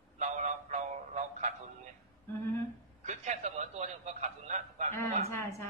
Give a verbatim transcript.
เราเราเราเราขาดทุนไงคือแค่เสมอตัวเนี่ยก็ขาดทุนแล้วถูกป่ะใช่ใช่